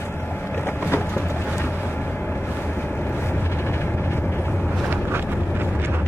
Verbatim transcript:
(no speech)